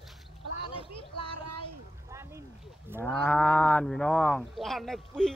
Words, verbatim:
ปลาอะไรพี่ปลาอะไรปลานิ่มนั่นพี่น้องปลาในปี